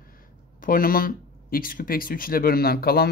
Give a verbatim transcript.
Polinomun x küp eksi üç ile bölümden kalan